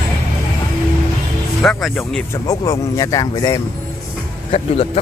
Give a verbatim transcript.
Rất là nhộn nhịp sầm uất luôn Nha Trang về đêm, khách du lịch rất